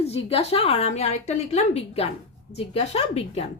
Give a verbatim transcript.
জিজ্ঞাসা আর আমি আরেকটা লিখলাম বিজ্ঞান, জিজ্ঞাসা বিজ্ঞান।